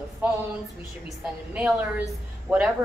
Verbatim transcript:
phones, we should be sending mailers, whatever